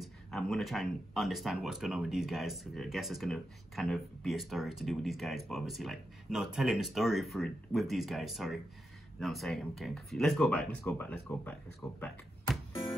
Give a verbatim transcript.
I'm going to try and understand what's going on with these guys. I guess it's going to kind of be a story to do with these guys, but obviously, like, no, telling the story through with these guys. Sorry, you know what I'm saying? I'm getting confused. Let's go back. Let's go back. Let's go back. Let's go back.